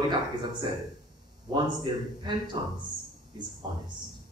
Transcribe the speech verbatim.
is upset once their repentance is honest.